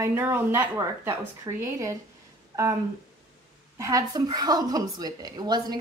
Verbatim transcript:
my neural network that was created um, had some problems with it. It wasn't